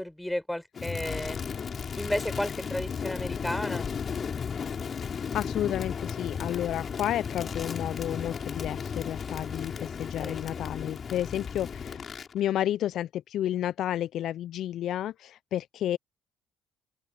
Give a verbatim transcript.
assorbire qualche invece qualche tradizione americana? Assolutamente sì. Allora, qua è proprio un modo molto diverso in realtà di festeggiare il Natale. Per esempio, mio marito sente più il Natale che la vigilia perché